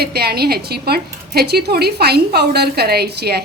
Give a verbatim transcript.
येते आणि ह्याची पण ह्याची थोडी फाईन पावडर करायची आहे.